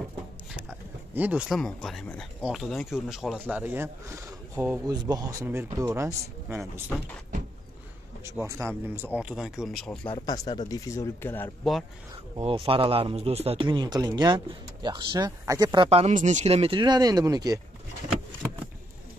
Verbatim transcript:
Endi do'stlar, men qarang mana. Ortidan ko'rinish holatlariga ham xo'p, o'z bahosini berib qo'yamiz. Mana do'stlar. Shu avtomobilimiz ortidan ko'rinish holatlari, pastlarda difuzor yubkalari bor. O faralarimiz do'stlar tuning qilingan. Yaxshi. Aka, propanimiz necha kilometr yuradi endi buniki?